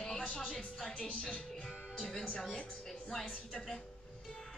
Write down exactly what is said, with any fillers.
On va changer de stratégie. Tu veux une serviette? Ouais, s'il te plaît.